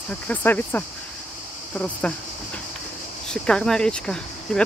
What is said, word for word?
Красавица. Просто шикарная речка. Ребят,